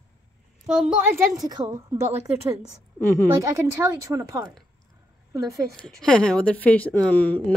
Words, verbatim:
Well, not identical, but like they're twins. Mm-hmm. Like I can tell each one apart from their face features. Well, their face, um,